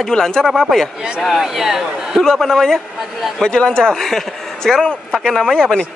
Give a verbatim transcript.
Maju lancar apa apa ya? Ya dulu, ya. Dulu apa namanya? Maju lancar. Maju lancar. Sekarang pakai namanya apa nih?